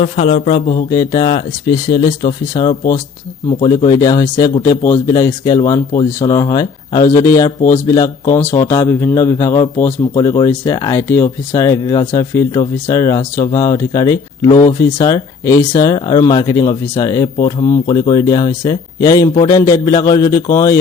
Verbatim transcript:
ফালৰ পৰা বহুকেইটা স্পেচিয়েলিষ্ট অফিচাৰৰ পোষ্ট মুকলি কৰি দিয়া হৈছে গোটেই পোষ্ট বিলাক স্কেল ওৱান পজিশনৰ হয় আৰু যদি ইয়াৰ পোষ্ট বিলাক কোন ছটা বিভিন্ন বিভাগৰ পোষ্ট মুকলি কৰিছে IT officer agriculture field officer ৰাজসভা অধিকাৰী ল অফিচাৰ এইচআৰ আৰু মাৰ্কেটিং অফিচাৰ এই পোষ্টসমূহ মুকলি কৰি দিয়া হৈছে ইয়াৰ ইম্পৰ্টেন্ট ডেট বিলাকৰ যদি কোন